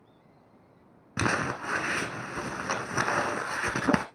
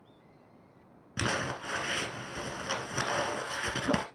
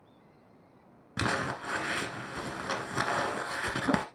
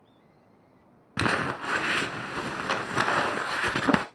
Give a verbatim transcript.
(no speech)